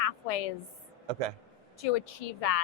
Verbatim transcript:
pathways okay. to achieve that.